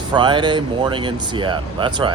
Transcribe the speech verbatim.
Friday morning in Seattle. That's right.